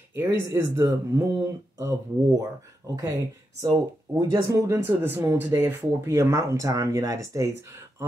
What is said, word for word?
Aries is the moon of war, okay? So we just moved into this moon today at four p m Mountain Time, United States.